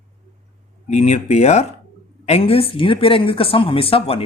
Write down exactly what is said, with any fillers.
linear pair angles linear pair angle का सम हमेशा एक सौ अस्सी